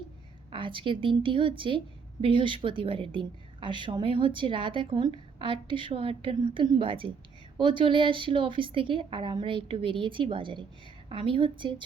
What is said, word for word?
আজকের দিনটি হচ্ছে বৃহস্পতিবারের দিন, আর সময় হচ্ছে রাত এখন আটটে সোয়া আটটার মতন বাজে। ও চলে আসছিল অফিস থেকে, আর আমরা একটু বেরিয়েছি বাজারে। আমি হচ্ছে